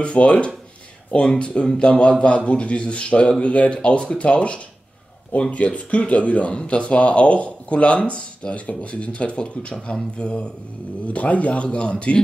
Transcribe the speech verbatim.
Volt. Und ähm, dann war, war, wurde dieses Steuergerät ausgetauscht und jetzt kühlt er wieder. Das war auch Kulanz. Da ich glaube, aus diesem Tradford Kühlschrank haben wir äh, drei Jahre Garantie.